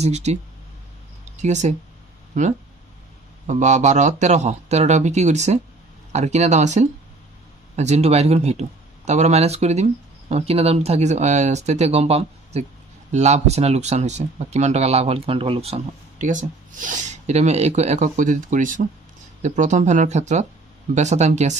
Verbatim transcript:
sixty ঠিক আছে বা বারো তেরোশ তেরোটা বিক্রি করছে আর কিনা দাম আছিল যোনটো বাইর কৰিম সেইটো তারপরে মাইনাস করে দিম আমার কিনা দাম থাকি তেতিয়া গম পাম যে লাভ হয়েছে না লোকসান হয়েছে বা কিমান টাকা লাভ হল কিমান টাকা লোকসান হল ঠিক আছে এটা আমি একক পদ্ধতিত কৰিছো যে প্রথম ফ্যানের ক্ষেত্ৰত বেচা দাম কি আছে